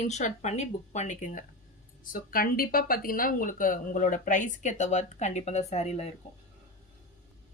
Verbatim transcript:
Screenshot பண்ணி book பண்ணிக்கோங்க. So கண்டிப்பாக பார்த்தீங்கன்னா உங்களுக்கு உங்களோட ப்ரைஸ்க்கு ஏற்ற ஒர்த் கண்டிப்பாக அந்த சாரீல இருக்கும்.